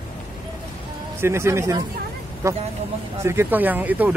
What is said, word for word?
Sini sini sini. Kok sedikit kok yang itu udah